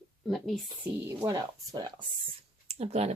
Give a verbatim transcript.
let me see, what else, what else? I've got a